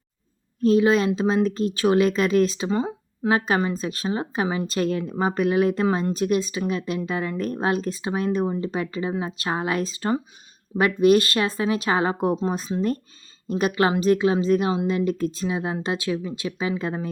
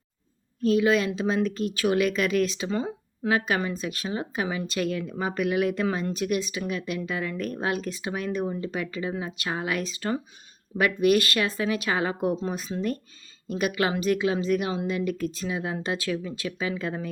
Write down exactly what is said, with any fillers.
మీలో ఎంతమందికి చోలే కర్రీ ఇష్టమో నాకు కమెంట్ సెక్షన్‌లో కమెంట్ చేయండి. మా పిల్లలైతే మంచిగా ఇష్టంగా తింటారండి. వాళ్ళకి ఇష్టమైంది వండి పెట్టడం నాకు చాలా ఇష్టం. బట్ వేస్ట్ చేస్తేనే చాలా కోపం వస్తుంది. ఇంకా క్లమ్జీ క్లమ్జీగా ఉందండి కిచెన్ అదంతా చెప్ చెప్పాను కదా మీకు.